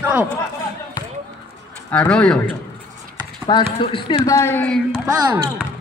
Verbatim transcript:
Oh. Arroyo. Pass to, still by Pau.